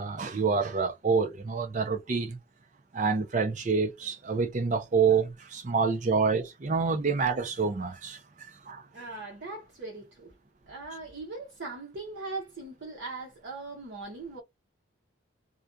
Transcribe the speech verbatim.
uh, your uh, all you know the routine and friendships uh, within the home, small joys, you know they matter so much. Uh, that's very true. Uh, even something as simple as a morning walk